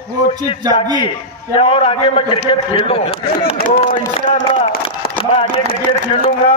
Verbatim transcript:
वो चीज जागी और आगे मैं क्रिकेट खेलूं, तो इंशाल्लाह मैं आगे क्रिकेट खेलूंगा।